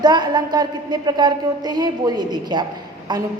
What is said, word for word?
The अलंकार कितने प्रकार के होते हैं वो ये देखिए आप। अनु